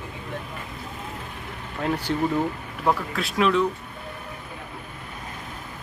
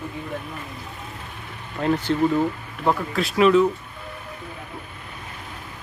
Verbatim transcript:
పైన శివుడు, ఇటు పక్క కృష్ణుడు,